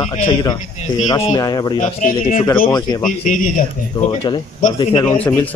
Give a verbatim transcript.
अच्छा ही रहा, रश में आए हैं, बड़ी रश थी, लेकिन शुक्र पहुँच गए वक्त से। तो चले अब देखते हैं अगर उनसे मिल